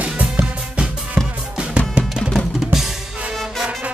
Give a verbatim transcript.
(no speech)